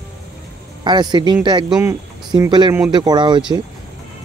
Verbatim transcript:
আর সেটিংটা একদম সিম্পলের মধ্যে করা হয়েছে।